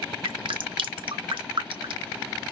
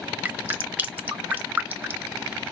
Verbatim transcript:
(no speech)